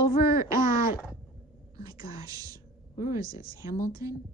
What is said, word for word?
Over at, oh my gosh, where was this? Hamilton?